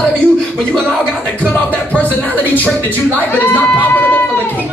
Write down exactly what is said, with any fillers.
of you when you allow God to cut off that personality trait that you like, but it's not profitable for the kingdom.